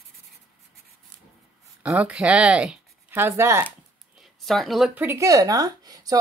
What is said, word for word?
Okay, how's that? Starting to look pretty good, huh? So